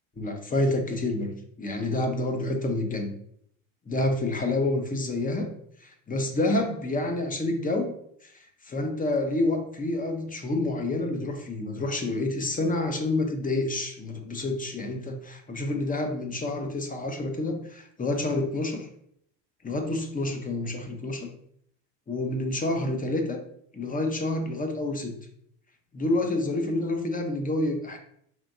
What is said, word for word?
لا فايتك كتير برضه، يعني دهب ده برضه حته من الجنه. دهب في الحلاوه مفيش زيها. بس دهب يعني عشان الجو، فانت ليه وقت في عدد شهور معينه اللي تروح فيه، ما تروحش بقيه السنه عشان ما تتضايقش وما تتبسطش. يعني انت، انا بشوف ان دهب من شهر تسعة عشرة كده لغايه شهر اتناشر، لغايه نص اتناشر كمان مش اخر اتناشر، ومن شهر تلاتة لغايه شهر لغايه اول ستة. دول الوقت الظريف اللي انت تروح فيه دهب، ان الجو يبقى حلو.